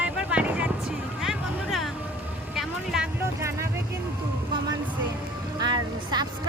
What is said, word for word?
এবার বাড়ি যাচ্ছি। হ্যাঁ বন্ধুরা, কেমন লাগলো জানাবে কিন্তু কমেন্টসে, আর সাবস্ক্রাইব